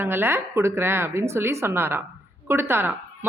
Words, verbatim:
கொடுக்குறேன் அப்படின்னு சொல்லி சொன்னாராம், கொடுத்தாராம்.